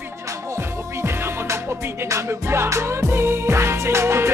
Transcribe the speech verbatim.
我必定那么浓，我必定那么热。